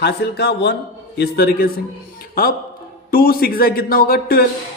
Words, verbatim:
हासिल का वन, इस तरीके से। अब टू सिक्स कितना होगा ट्वेल्व,